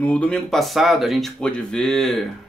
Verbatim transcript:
No domingo passado a gente pôde ver